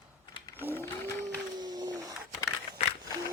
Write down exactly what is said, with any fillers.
(no speech)